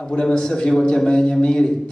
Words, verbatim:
Budeme se v životě méně mýlit.